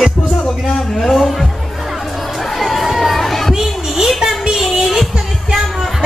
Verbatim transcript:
È sposato grande, vero? Quindi i bambini, visto che siamo